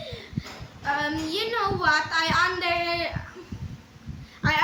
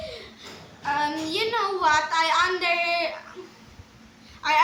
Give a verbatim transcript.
Um, you know what? I under